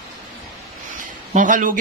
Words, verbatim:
Mga kalugi,